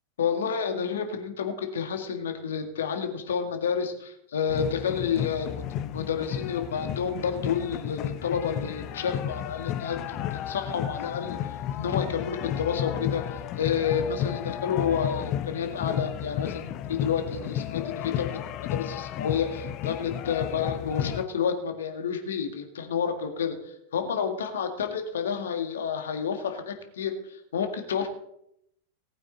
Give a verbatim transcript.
والله انا شايف ان انت ممكن تحسن انك زي تعلي مستوى المدارس. آه، تخلي آه، المدرسين يبقى عندهم ضغط طول للطلبه اللي مشاغبه، على الاقل انها تنصحهم على الاقل ان هم يكملوا في الدراسه وكده. آه، مثلا يدخلوا آه، امكانيات اعلى، يعني مثلا في دلوقتي سمعت ان في تابلت في المدارس الثانويه. تابلت آه، ما- وفي نفس الوقت ما بيعملوش بيه، بيمتحنوا ورقه وكده. فهم لو امتحنوا على التابلت فده هي- آه، هيوفر حاجات كتير. ممكن توفر